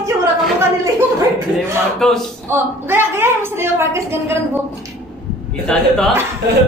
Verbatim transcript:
Tsura kamukha ni Leo Marcos. Leo Marcos. Oh, kaya kaya mo si Leo Marcos ganun-ganun buhok. Kita niyo to?